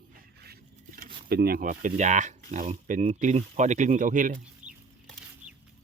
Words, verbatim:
เป็นอย่างว่าเป็นยานะครับผมเป็นกลิ่นพอได้กลิ่นก็โอเคเลย